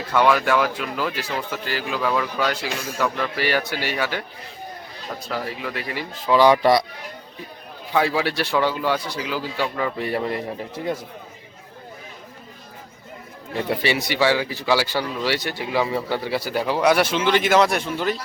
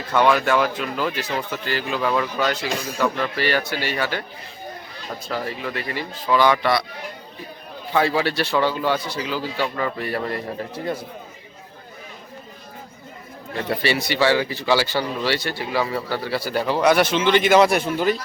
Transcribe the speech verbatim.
খাবার দেওয়ার জন্য যে সমস্ত ট্রেগুলো ব্যবহার করা হয় সেগুলো কিন্তু আপনারা পেয়ে যাচ্ছেন এই হাটে। আচ্ছা, এগুলো দেখে নিন, সরাটা ফাইবারের যে সরাগুলো আছে সেগুলো কিন্তু আপনারা পেয়ে যাবেন এই হাটে, ঠিক আছে। এটা ফেন্সি পায়রার কিছু কালেকশন রয়েছে যেগুলো আমি আপনাদের কাছে দেখাবো। আচ্ছা, সুন্দরী কি দাম আছে? সুন্দরী